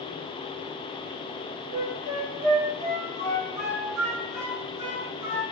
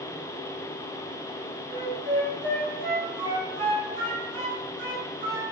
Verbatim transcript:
(no speech)